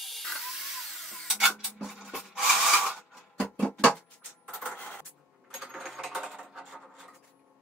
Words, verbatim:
(no speech)